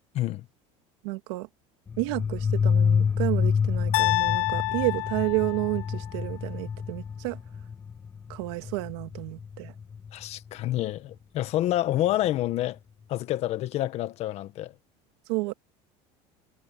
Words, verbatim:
うん。なんかにはくしてたのにいっかいもできてないから、もうなんか家で大量のうんちしてるみたいな言ってて、めっちゃかわいそうやなと思って。確かに。いや、そんな思わないもんね。預けたらできなくなっちゃうなんて。そう